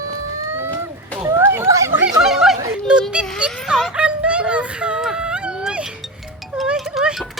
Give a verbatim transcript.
โอ้ยโอ้ยโอ้ยโอ้ยหนูติดกิ๊บสองอันด้วยนะคะโอ้ยโอ้ยโอ้ย